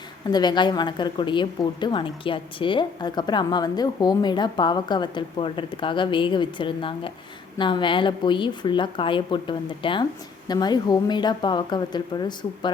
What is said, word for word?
அந்த வெங்காயம் வணக்கிறக்கூடியே போட்டு வணக்கியாச்சு. அதுக்கப்புறம் அம்மா வந்து ஹோம்மேடாக பாவக்காய் வத்தல் போடுறதுக்காக வேக வச்சுருந்தாங்க. நான் மேலே போய் ஃபுல்லாக காய போட்டு வந்துட்டேன். இந்த மாதிரி ஹோம்மேடாக பாவக்காய் வத்தல் போடுறது சூப்பராக